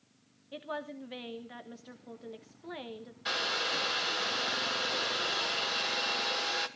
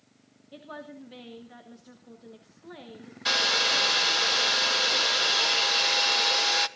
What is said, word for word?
It was in vain that Mister Fulton explained